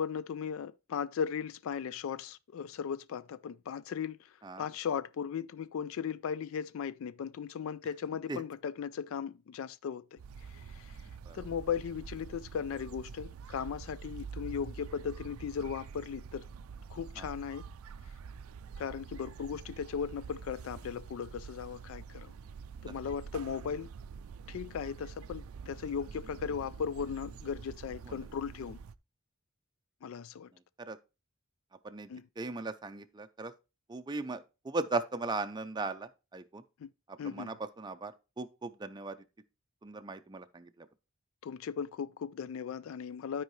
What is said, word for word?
वरनं तुम्ही अ, पाच जर रील्स पाहिले शॉर्ट्स अ, सर्वच पाहता. पण पाच रील हां. पाच शॉर्ट पूर्वी तुम्ही कोणची रील पाहिली हेच माहीत नाही. पण तुमचं मन त्याच्यामध्ये पण तेच. भटकण्याचं काम जास्त होतंय. तर बरोबर. मोबाईल ही विचलितच करणारी गोष्ट आहे. कामासाठी तुम्ही योग्य पद्धतीने ती जर वापरली तर खूप हां. छान आहे. कारण की भरपूर गोष्टी त्याच्यावरनं पण कळतं आपल्याला पुढं कसं जावं, काय करावं. तर मला नक्कीच. वाटतं मोबाईल ठीक आहे तसा, पण त्याचा योग्य प्रकारे वापर होणं गरजेचं आहे होणं कंट्रोल ठेवून, मला असं नाही वाटतं. खरंच. आपण हे हं, जितकंही मला सांगितलं खरंच खूपही म खूपच जास्त मला आनंद आला ऐकून. हं, आपलं हं, हं. मनापासून आभार. खूप खूप धन्यवाद. इतकी सुंदर माहिती मला सांगितल्याबद्दल. तुमचे पण खूप खूप धन्यवाद आणि मला